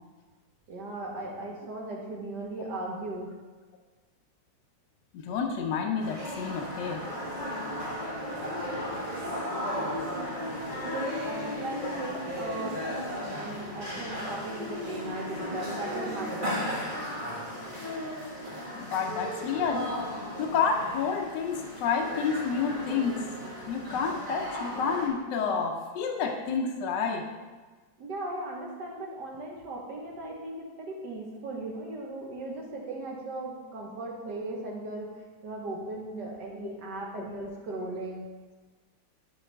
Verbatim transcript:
Yeah, I, I saw that you nearly argued. Don't remind me that scene, okay? That's like uh, I'm actually starting with the pain. I did that. That was my fault. But that's real. You can't hold things, try things, new things. You can't touch, you can't uh, feel that things, right? Yeah, I understand, but online shopping is, I think, it's very peaceful. You know, you you're just sitting at your comfort place and you're you have opened uh, any app and you're scrolling.